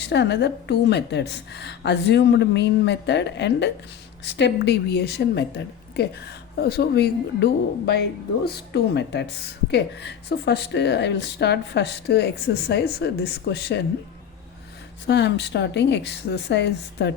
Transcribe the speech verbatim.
another two methods, assumed mean method and step deviation method. Okay, uh, so we do by those two methods. Okay, so first uh, I will start first uh, exercise uh, this question. So I am starting exercise thirty.